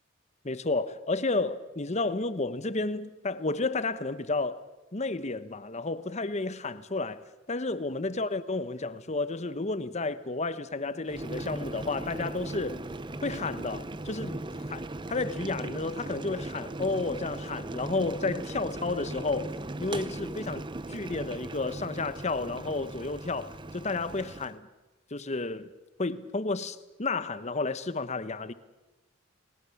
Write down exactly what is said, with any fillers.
没错，而且你知道，因为我们这边，大我觉得大家可能比较内敛吧，然后不太愿意喊出来。但是我们的教练跟我们讲说，就是如果你在国外去参加这类型的项目的话，大家都是会喊的，就是喊他在举哑铃的时候，他可能就会喊哦这样喊，然后在跳操的时候，因为是非常剧烈的一个上下跳，然后左右跳，就大家会喊，就是会通过呐喊，然后来释放他的压力。